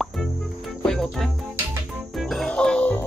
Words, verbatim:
오빠 이거 어때?